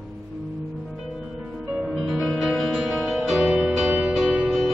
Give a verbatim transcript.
(no speech)